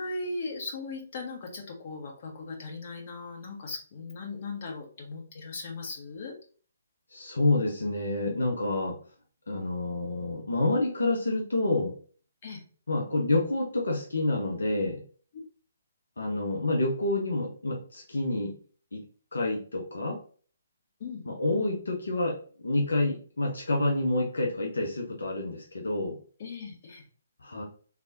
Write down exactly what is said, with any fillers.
い、そういったなんかちょっとこうワクワクが足りないな、なんかそなんなんだろうって思っていらっしゃいます？そうですね。なんか、あの、周りからすると、ええ。まあ、こう旅行とか好きなので、あの、まあ、旅行にも、まあ、月にいっかいとか、うん。まあ、多い時はにかい、まあ、近場にもういっかいとか行ったりすることあるんですけど、ええええ。はい。